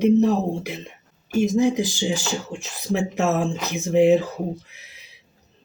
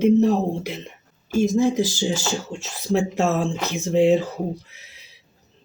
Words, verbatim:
на один. І знаєте, що я ще хочу? Сметанки зверху.